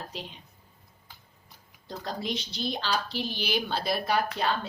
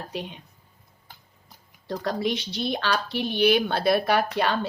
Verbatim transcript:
हैं। तो कमलेश जी, आपके लिए मदर का क्या